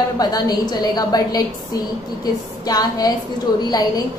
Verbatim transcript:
पता नहीं चलेगा, बट लेट्स सी कि किस क्या है इसकी स्टोरी लाइनिंग।